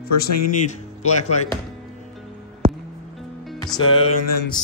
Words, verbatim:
First thing you need, black light. So, and then